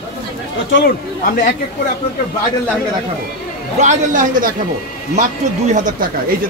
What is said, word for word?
তো চলুন আমরা এক এক করে আপনাদেরকে ব্রাইডাল লেহেঙ্গা দেখাবো। ব্রাইডাল লেহেঙ্গা দেখাবো মাত্র দুই হাজার টাকা। এই যে